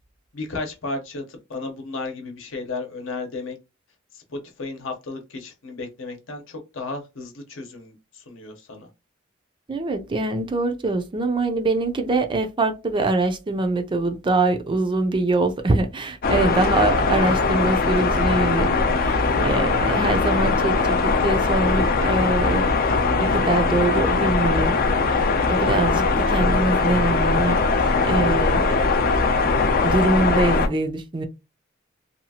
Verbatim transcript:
birkaç parça atıp bana bunlar gibi bir şeyler öner demek, Spotify'ın haftalık keşfini beklemekten çok daha hızlı çözüm sunuyor sana. Evet yani doğru diyorsun ama hani benimki de e, farklı bir araştırma metodu, daha uzun bir yol, e, daha araştırma sürecine yönelik. E, Her zaman ChatGPT'ye sormak e, ne kadar doğru bilmiyorum. Birazcık da kendimiz deneyimlemek e, durumundayız diye düşünüyorum.